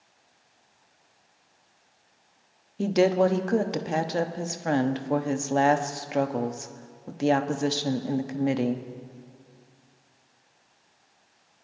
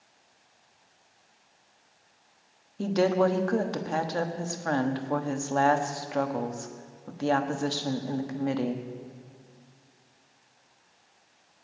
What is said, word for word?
He did what he could to patch up his friend for his last struggles with the opposition in the committee.